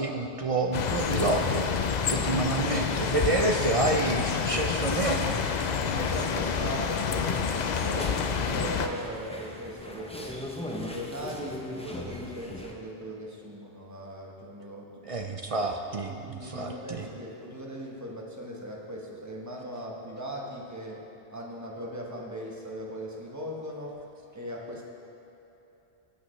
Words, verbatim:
il tuo blog settimanalmente, vedere se hai successo o meno. Eh, infatti, infatti. Il futuro dell'informazione sarà questo, sarà in mano a privati che hanno una propria fanbase alla quale si rivolgono e a questo